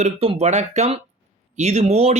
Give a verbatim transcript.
அனைவருக்கும் வணக்கம். இது மோடி